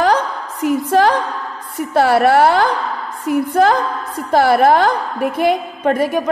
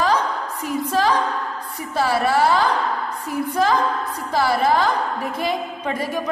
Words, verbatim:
शीर्षा सितारा, शीर्षा सितारा। देखें पर्दे के ऊपर